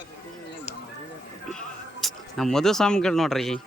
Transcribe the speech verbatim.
ನಮ್ಮ ಮಧು ಸ್ವಾಮಿಗಳು ನೋಡ್ರಿ